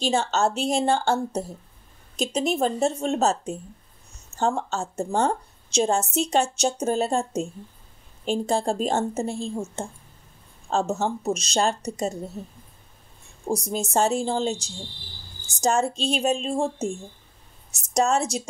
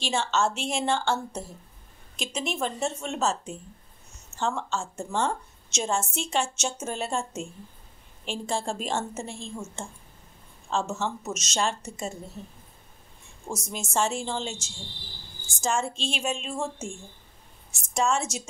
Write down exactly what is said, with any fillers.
कि ना आदि है ना अंत है। कितनी वंडरफुल बातें हैं। हम आत्मा चौरासी का चक्र लगाते हैं, इनका कभी अंत नहीं होता। अब हम पुरुषार्थ कर रहे हैं, उसमें सारी नॉलेज है। स्टार की ही वैल्यू होती है। स्टार जितना